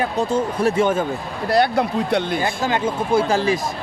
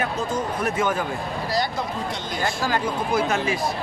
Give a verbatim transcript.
কত হলে দেওয়া যাবে? এটা একদম পঁয়তাল্লিশ। একদম এক লক্ষ পঁয়তাল্লিশ।